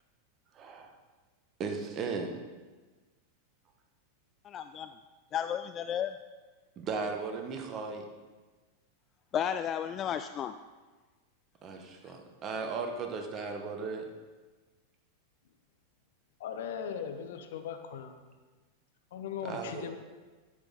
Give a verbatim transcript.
It's in. جانم جانم درباره میداره. درباره میخوای؟ بله درباره میدم اشکان. اشکان آرکا داشت درباره. آره بذار صحبت کنم. خانم ارکیده